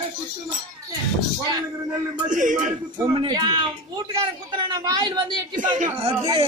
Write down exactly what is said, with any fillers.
வீட்டுக்காரன் குத்துறான், நம்ம ஆயில் வந்து எட்டி பார்க்கலாம்.